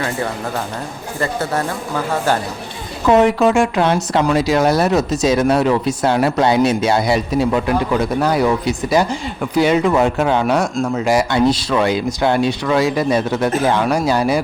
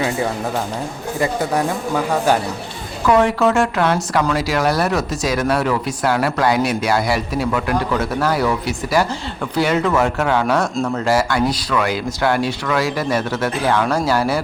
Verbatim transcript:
വേണ്ടി വന്നതാണ്. രക്തദാനം മഹാദാനം. കോഴിക്കോട് ട്രാൻസ് കമ്മ്യൂണിറ്റികളെല്ലാവരും ഒത്തുചേരുന്ന ഒരു ഓഫീസാണ് പ്ലാൻ ഇന്ത്യ. ഹെൽത്തിന് ഇമ്പോർട്ടൻറ്റ് കൊടുക്കുന്ന ആ ഓഫീസിൻ്റെ ഫീൽഡ് വർക്കറാണ് നമ്മുടെ അനീഷ് റോയ്. മിസ്റ്റർ അനീഷ് റോയിൻ്റെ നേതൃത്വത്തിലാണ് ഞാൻ